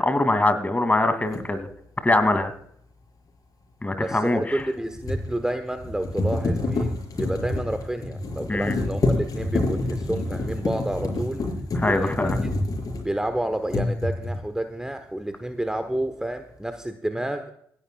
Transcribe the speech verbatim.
عمره ما هيعدي، عمره ما هيعرف يعمل كذا، هتلاقيه عملها ما بس تفهموش. برضه اللي بيسند له دايما لو تلاحظ مين بيبقى دايما رافينيا، لو تلاحظ ان هما الاثنين بيبقوا تحسهم فاهمين بعض على طول. ايوه فعلا بيلعبوا على بق... يعني ده جناح وده جناح والاثنين بيلعبوا فاهم نفس الدماغ